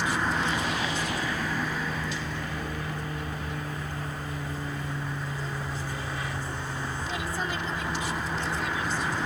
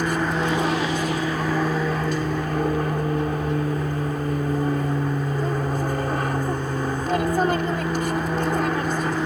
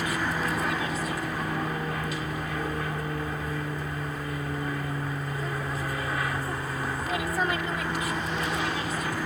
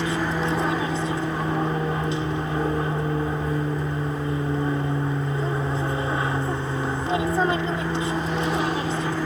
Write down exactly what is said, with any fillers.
Sana